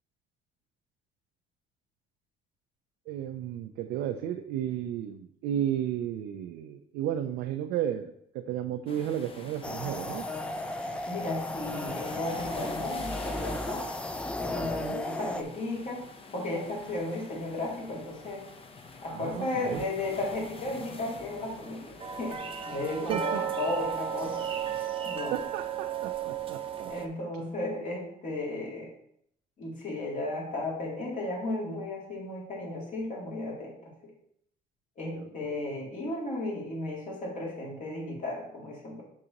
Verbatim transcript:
Em, ¿qué te iba a decir? Y, y, y bueno, me imagino que, que te llamó tu hija la que está en el extranjero, ¿no? Mira, sí, ella se encuentra en Barcelona, eh, es tarjetica, porque ella está estudiando diseño gráfico, entonces, a fuerza de, Ah, de, de tarjetita digital que es la comida, le ponemos todo una cosa. No. Entonces, este, sí, ella estaba pendiente, ella es muy, muy así, muy cariñosita, muy atenta, sí. qué bueno. Este, y bueno, y, y me hizo ese presente digital, como dicen, pues.